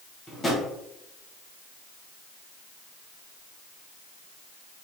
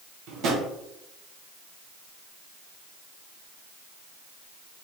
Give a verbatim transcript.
(no speech)